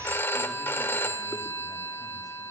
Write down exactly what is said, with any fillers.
(no speech)